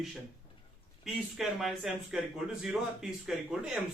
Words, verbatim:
P square minus m square equal to zero or p square equal to m